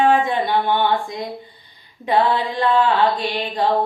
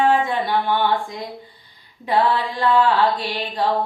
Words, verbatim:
नमासे डर लागे गौ